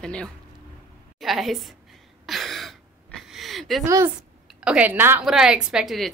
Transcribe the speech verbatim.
new. Guys, this was okay, not what I expected it